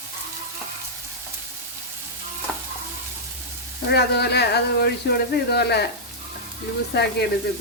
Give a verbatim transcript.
അതുപോലെ അത് ഒഴിച്ചു കൊടുത്ത് ഇതുപോലെ ലൂസാക്കി എടുത്തിട്ട്